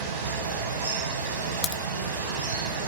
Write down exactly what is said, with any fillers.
(no speech)